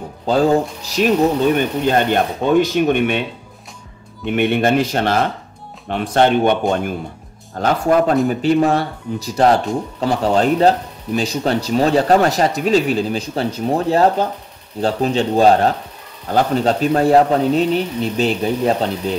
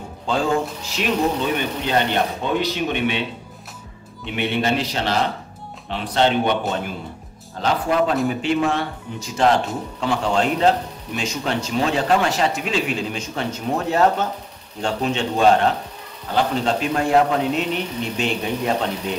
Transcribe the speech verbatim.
Kwa hiyo shingo ndio imekuja hadi hapo. Kwa hiyo shingo nime nimeilinganisha na na mstari huu hapo wa nyuma. Alafu hapa nimepima inchi tatu kama kawaida, nimeshuka inchi moja kama shati vile vile, nimeshuka inchi moja hapa, nikakunja duara. Alafu nikapima hii hapa ni nini? Ni bega. Hili hapa ni bega.